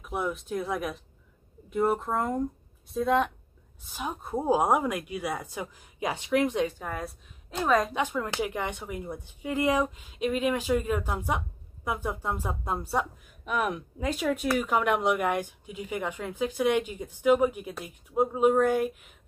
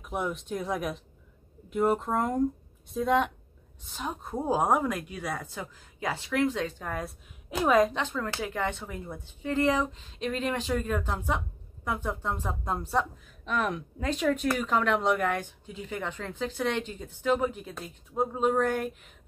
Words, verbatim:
close too. It's like a duochrome. See that? So cool. I love when they do that. So yeah, Screamsticks, guys. Anyway, that's pretty much it, guys. Hope you enjoyed this video. If you did, make sure you give it a thumbs up. Thumbs up, thumbs up, thumbs up. Um, make sure to comment down below, guys. Did you pick out Scream six today? Did you get the Steelbook? Did you get the Blu-ray?